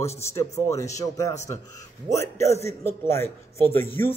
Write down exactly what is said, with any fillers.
to step forward and show Pastor, what does it look like for the youth